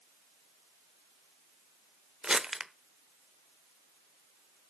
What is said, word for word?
(no speech)